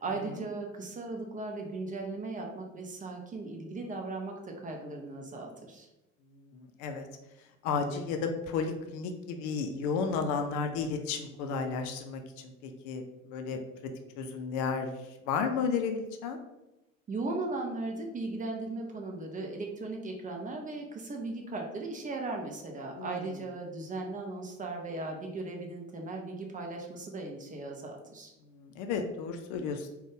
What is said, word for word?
Hı hı. Ayrıca kısa aralıklarla güncelleme yapmak ve sakin, ilgili davranmak da kaygılarını azaltır. Hımm, evet. Acil ya da poliklinik gibi yoğun alanlarda iletişimi kolaylaştırmak için peki, böyle, pratik çözümler var mı önerebileceğin? Yoğun alanlarda bilgilendirme panoları, elektronik ekranlar ve kısa bilgi kartları işe yarar mesela. Hımm. Ayrıca düzenli anonslar veya bir görevlinin temel bilgi paylaşması da endişeyi azaltır. Hımm, evet, doğru söylüyorsun.